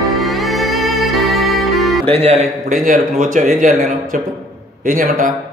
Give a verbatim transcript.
ఇప్పుడు ఏం చేయాలి ఇప్పుడు ఏం చేయాలి నువ్వు వచ్చావు ఏం చేయాలి నేను చెప్పు ఏం చేయమంటా